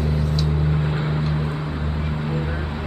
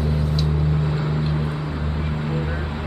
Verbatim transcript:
(no speech)